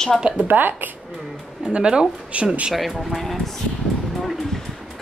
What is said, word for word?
Sharp at the back, mm. in the middle. Shouldn't show everyone my ass.